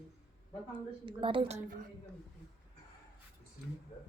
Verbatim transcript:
Vatandaşımıza güvenliğini veriyor musunuz? Kesinlikle.